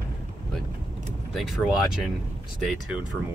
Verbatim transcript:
But thanks for watching. Stay tuned for more.